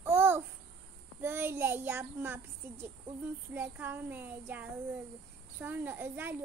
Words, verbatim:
Of, böyle yapma pisicik. Uzun süre kalmayacağız. Sonra özel